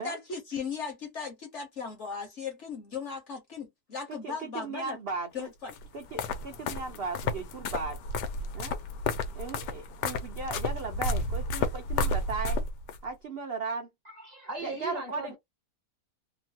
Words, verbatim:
That you see me, I get that get that young boy, I see a kin, young I cut kin, like a bag bag bad, don't fight. Get it now bad, you're too bad. Jagla bay, go to the time, I chimel around. I am